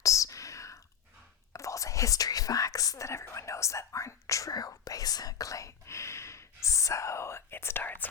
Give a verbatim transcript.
false history facts that everyone knows that aren't true, basically. So it starts